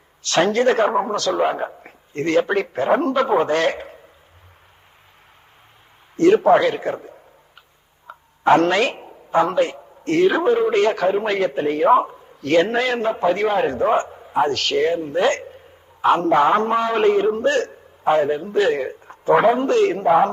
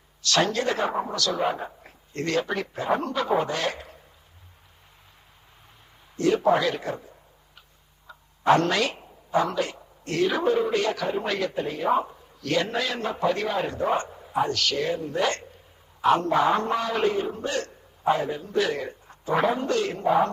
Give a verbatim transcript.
சஞ்சித கர்மம்னு சொல்லுவாங்க. இது எப்படி பிறந்த போதே இருப்பாக இருக்கிறது. அன்னை தந்தை இருவருடைய கருமையத்திலையும் என்ன என்ன பதிவா இருக்குதோ அது சேர்ந்து அந்த ஆன்மாவில இருந்து அதுல இருந்து தொடர்ந்து இந்த